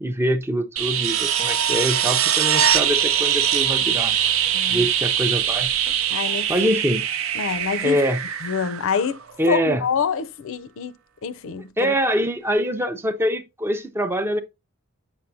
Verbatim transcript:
e ver aquilo tudo e ver como é que é e tal, porque também não sabe até quando aquilo vai virar, do jeito que a coisa vai. Ai, Mas enfim, é, mas enfim, é, vamos. Aí é, formou e, e- e, enfim, é, aí, aí eu já, só que aí esse trabalho é